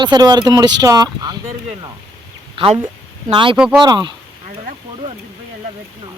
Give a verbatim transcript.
சரி வறுத்து முடிச்சிட்டோம். அங்கே இருக்கு இன்னும் அது நான் இப்போ போகிறோம். அதெல்லாம் பொடு வறுத்துட்டு போய் எல்லாம் வெட்டணும்.